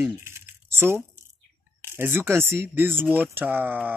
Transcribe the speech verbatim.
So as you can see, this is what uh,